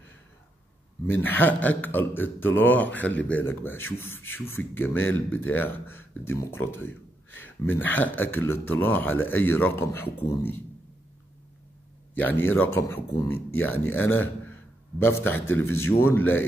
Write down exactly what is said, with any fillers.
من حقك الاطلاع. خلي بالك بقى، شوف شوف الجمال بتاع الديمقراطية. من حقك الاطلاع على أي رقم حكومي. يعني إيه رقم حكومي؟ يعني أنا بفتح التلفزيون لا